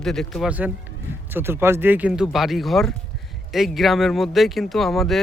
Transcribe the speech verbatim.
দেখতে পাচ্ছেন চতুর্পাশ দিয়ে কিন্তু বাড়িঘর, এই গ্রামের মধ্যেই কিন্তু আমাদের